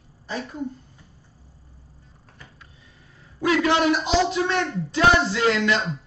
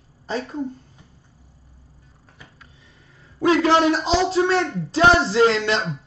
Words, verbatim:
Eichel. We've got an Ultimate Dozen